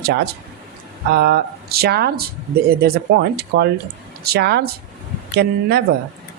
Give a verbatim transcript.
charge. Uh, charge, there's a point called charge can never